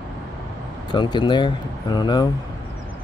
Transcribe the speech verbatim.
gunk in there. I don't know.